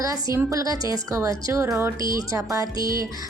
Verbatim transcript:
సింపుల్గా చేసుకోవచ్చు. రోటీ, చపాతీ,